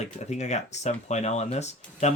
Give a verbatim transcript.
Like, I think I got seven point oh on this. That